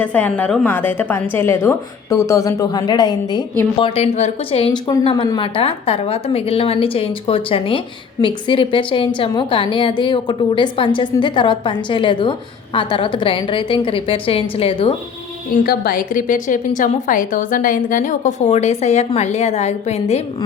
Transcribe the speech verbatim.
చేసాయి అన్నారు. మాదైతే పని చేయలేదు. టూ థౌజండ్ టూ హండ్రెడ్ అయింది. ఇంపార్టెంట్ వరకు చేయించుకుంటున్నాం అనమాట. తర్వాత మిగిలినవన్నీ చేయించుకోవచ్చని మిక్సీ రిపేర్ చేయించాము. కానీ అది ఒక టూ డేస్ పనిచేసింది, తర్వాత పని చేయలేదు. ఆ తర్వాత గ్రైండర్ అయితే ఇంకా రిపేర్ చేయించలేదు. ఇంకా బైక్ రిపేర్ చేయించాము. ఫైవ్ థౌజండ్ అయింది. కానీ ఒక ఫోర్ డేస్ అయ్యాక మళ్ళీ అది ఆగిపోయింది.